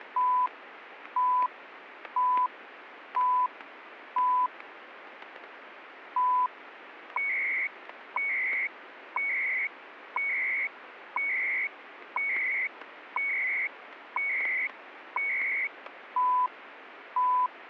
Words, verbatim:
(no speech)